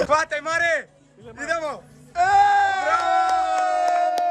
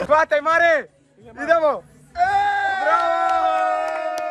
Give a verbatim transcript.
Fate, Mare! Vediamo! Bravo!